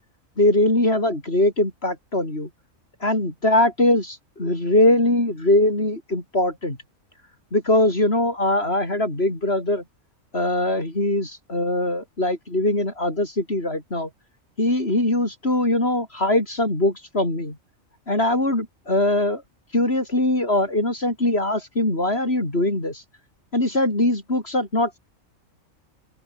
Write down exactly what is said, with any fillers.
they really have a great impact on you. And that is really, really important because, you know, I, I had a big brother. Uh, he's uh, like living in other city right now. He he used to, you know, hide some books from me, and I would uh, curiously or innocently ask him, "Why are you doing this?" And he said, "These books are not